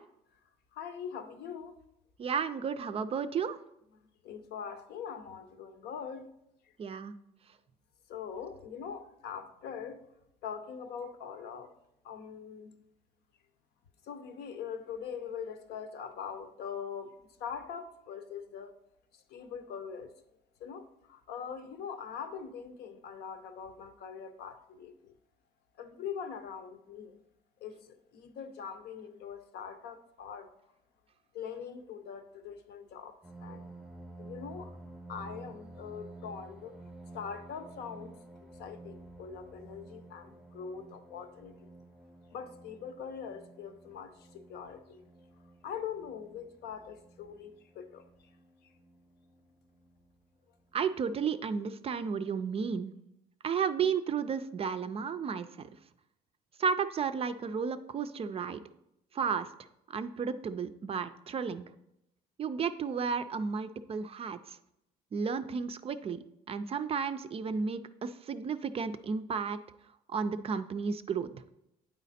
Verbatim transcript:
Hi, how are you? Yeah, I'm good. How about you? Thanks for asking. I'm also doing good. Yeah. So, you know, after talking about all of um, so we will, uh, today we will discuss about the startups versus the stable careers. So, you know, uh, you know, I have been thinking a lot about my career path lately. Everyone around me is either jumping into a startups or clinging to the traditional jobs. And you know, I am uh, torn. The startup sounds exciting, full of energy and growth opportunities, but stable careers gives much security. I don't know which path is truly better. I totally understand what you mean. I have been through this dilemma myself. Startups are like a roller coaster ride, fast, unpredictable, but thrilling. You get to wear a multiple hats, learn things quickly, and sometimes even make a significant impact on the company's growth.